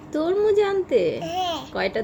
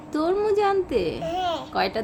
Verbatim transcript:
তরমুজ আনতে? কয়টা